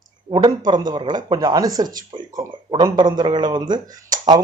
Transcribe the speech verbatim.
உடன் பிறந்தவர்களை கொஞ்சம் அனுசரித்து போய்க்கோங்க. உடன் பிறந்தவர்களை வந்து அவங்க